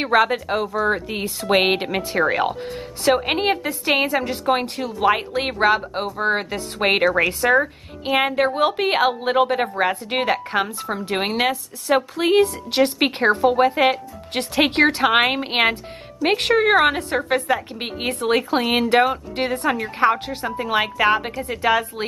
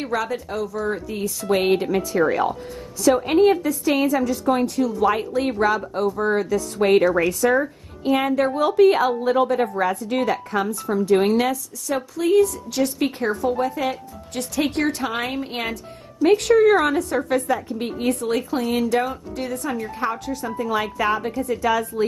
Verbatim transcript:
Rub it over the suede material. So any of the stains, I'm just going to lightly rub over the suede eraser, and there will be a little bit of residue that comes from doing this, so please just be careful with it. Just take your time and make sure you're on a surface that can be easily cleaned. Don't do this on your couch or something like that, because it does leave